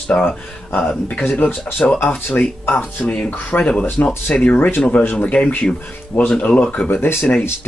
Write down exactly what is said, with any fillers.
start um, because it looks so utterly utterly incredible. That's not to say the original version on the GameCube wasn't a looker, but this in H D